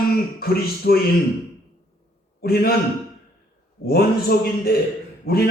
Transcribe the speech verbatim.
그리스도인, 우리는 원석인데 우리는